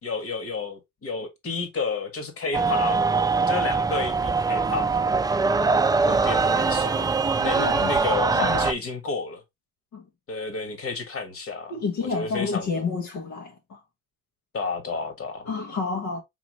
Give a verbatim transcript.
有有有有第一个就是 K-pop， 就是两队比 K-pop 古典元素，那那个环节已经过了。对对对，你可以去看一下，已经有综艺节目出来了。对啊对啊对啊。啊，好好。